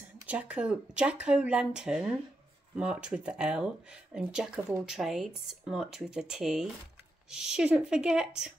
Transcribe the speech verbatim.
Jacko, Jack-o'-lantern, marked with the L, and Jack of all trades, marked with the T. Shouldn't forget